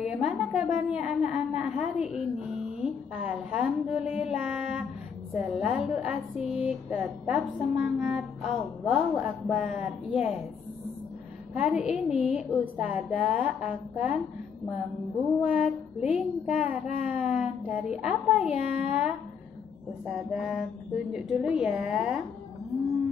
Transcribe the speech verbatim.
Bagaimana kabarnya anak-anak hari ini? Alhamdulillah, selalu asik, tetap semangat, Allahu Akbar. Yes. Hari ini Ustazah akan membuat lingkaran. Dari apa ya? Ustazah tunjuk dulu ya. Hmm.